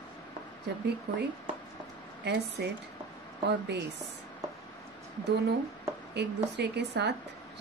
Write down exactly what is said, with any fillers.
जब भी कोई एसिड और बेस दोनों एक दूसरे के साथ